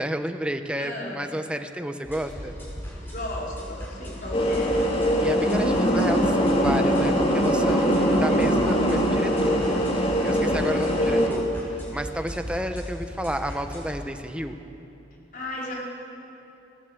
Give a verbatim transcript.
É, eu lembrei que é mais uma série de terror, você gosta? Gosto, sim. E é bem garantido, na real, são várias, né? Porque elas são da mesma, do mesmo diretor. Eu esqueci agora o nome do diretor. Mas talvez você até já tenha ouvido falar, A Maldição da Residência Hill.